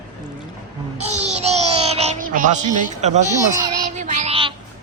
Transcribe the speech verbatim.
Abasi make Abasi must